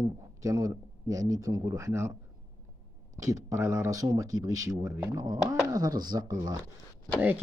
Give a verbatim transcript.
كانوا يعني كنقولوا حنا كيدبر على راسو وما كيبغيش يورينا. رزق الله.